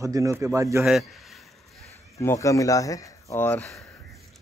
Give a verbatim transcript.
बहुत दिनों के बाद जो है मौका मिला है और